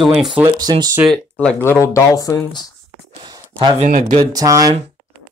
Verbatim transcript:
doing flips and shit like little dolphins, having a good time.